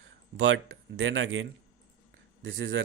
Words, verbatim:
But then again, this is a